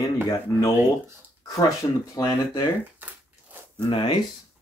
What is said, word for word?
And you got Noel crushing the planet there. Nice.